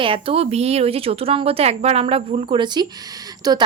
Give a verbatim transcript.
এত ভিড়, ওই যে চতুরঙ্গতে একবার আমরা ভুল করেছি, তো